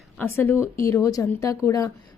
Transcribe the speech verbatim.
అసలు ఈ రోజంతా కూడా